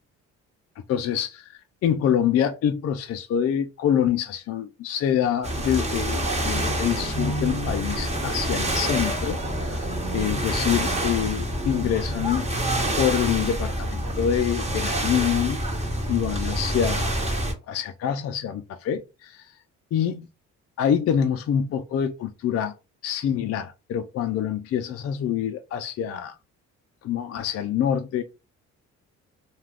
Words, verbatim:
Entonces, en Colombia el proceso de colonización se da desde eh, el sur del país hacia el centro, es decir, eh, ingresan por el departamento de, de Nariño y van hacia, hacia acá, hacia Santa Fe, y ahí tenemos un poco de cultura similar, pero cuando lo empiezas a subir hacia, como hacia el norte,